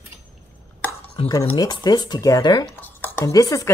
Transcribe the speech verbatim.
I'm going to mix this together, and this is going